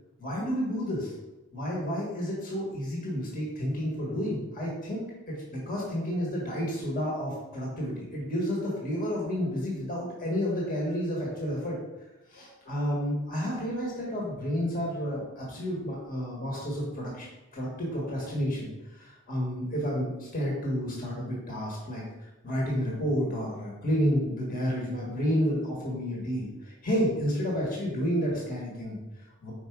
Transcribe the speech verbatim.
Why do we do this? Why why is it so easy to mistake thinking for doing? I think it's because thinking is the diet soda of productivity. It gives us the flavor of being busy without any of the calories of actual effort. Um, I have realized that our brains are uh, absolute ma- uh, masters of production, productive procrastination. Um, if I'm scared to start a big task like writing a report or uh, cleaning the garage, my brain will offer me a deal. Hey, instead of actually doing that scary thing,